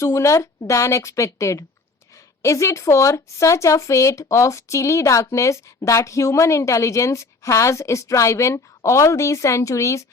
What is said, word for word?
sooner than expected? Is it for such a fate of chilly darkness that human intelligence has striven all these centuries